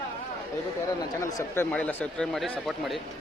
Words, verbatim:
ದಯವಿಟ್ಟು ಯಾರು ನನ್ನ ಚಾನಲ್ ಸಬ್ಸ್ಕ್ರೈಬ್ ಮಾಡಿಲ್ಲ ಸಬ್ಸ್ಕ್ರೈಬ್ ಮಾಡಿ ಸಪೋರ್ಟ್ ಮಾಡಿ.